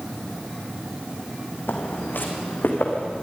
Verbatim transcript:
(no speech)